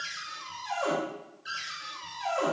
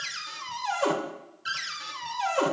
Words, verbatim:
(no speech)